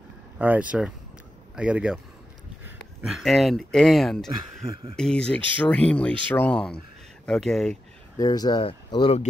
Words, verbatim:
All right, sir. I got to go. And and he's extremely strong. Okay. There's a, a little